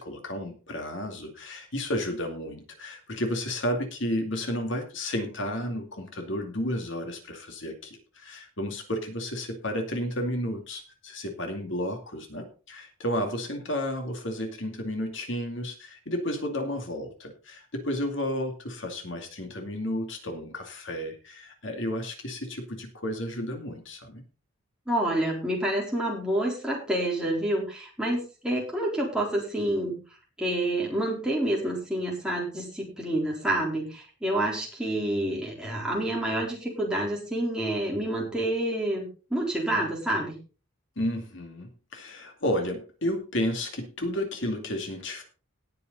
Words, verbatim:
Colocar um prazo, isso ajuda muito, porque você sabe que você não vai sentar no computador duas horas para fazer aquilo. Vamos supor que você separa trinta minutos, você separa em blocos, né. Então, ah, vou sentar, vou fazer trinta minutinhos e depois vou dar uma volta. Depois eu volto, faço mais trinta minutos, tomo um café. Eh, eu acho que esse tipo de coisa ajuda muito, sabe. Olha, me parece uma boa estratégia, viu. Mas, eh, como que eu posso, assim, eh, manter mesmo, assim, essa disciplina, sabe. Eu acho que, eh, a minha maior dificuldade, assim, é me manter motivada, sabe. Uhum. Olha, eu penso que tudo aquilo que a gente